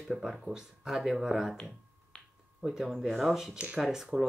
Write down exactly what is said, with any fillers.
pe parcurs, adevărate. Uite unde erau și ce, care-s culori.